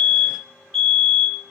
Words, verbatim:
(no speech)